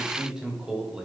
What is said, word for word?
He seemed too cold lately.